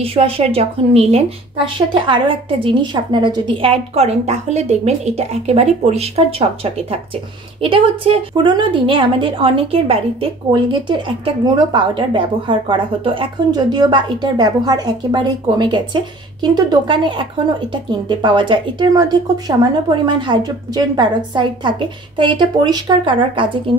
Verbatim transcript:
Dishwasher যখন নিলেন তার সাথে আরও একটা জিনিস আপনারা যদি অ্যাড করেন তাহলে দেখবেন এটা একেবারে পরিষ্কার ঝকঝকে থাকছে। এটা হচ্ছে পুরোনো দিনে আমাদের অনেকের বাড়িতে কোলগেটের একটা গুঁড়ো পাউডার ব্যবহার করা হতো। এখন যদিও বা এটার ব্যবহার একেবারেই কমে গেছে, কিন্তু দোকানে এখনও এটা কিনতে পাওয়া যায়। এটার মধ্যে খুব সামান্য পরিমাণ হাইড্রোজেন পেরক্সাইড থাকে, তাই এটা পরিষ্কার করার কাজে কিন্তু